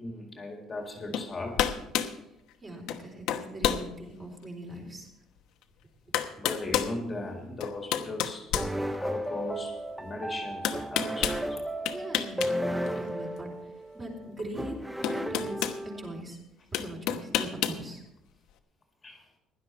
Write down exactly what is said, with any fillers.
Mm, I think that's hits hard. Yeah, because it's the reality of many lives. But even then, the hospitals have cost, medicine, and hospitals. Yeah, yeah, yeah, that part. But grief is a choice. Personal choice, not a choice.